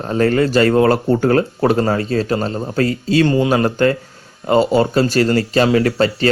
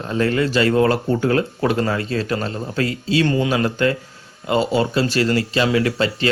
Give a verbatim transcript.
അല്ലെങ്കിൽ ജൈവവള കൂട്ടുകൾ കൊടുക്കുന്നതായിരിക്കും ഏറ്റവും നല്ലത്. അപ്പോൾ ഈ ഈ മൂന്നെണ്ണത്തെ ഓവർകം ചെയ്ത് നിൽക്കാൻ വേണ്ടി പറ്റിയ